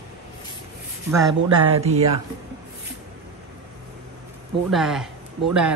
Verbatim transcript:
Về bộ đề thì bộ đề bộ đề